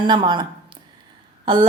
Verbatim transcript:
എണ്ണമാണ്.